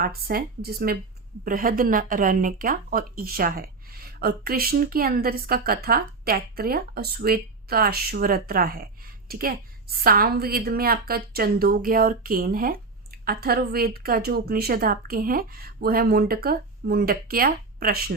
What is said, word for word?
Parts हैं जिसमें बृहदरण्यका और ईशा है। और कृष्ण के अंदर इसका कथा, तैत्तिरीय और श्वेताश्वतरा है। ठीक है, सामवेद में आपका छंदोग्य और केन है। अथर्ववेद का जो उपनिषद आपके हैं वो है मुंडक, मुंडक्य, प्रश्न।